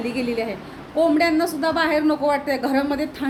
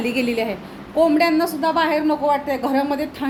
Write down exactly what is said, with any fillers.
गेलेली आहे. कोंबड्यांना सुद्धा बाहेर नको वाटते, घरामध्ये थंड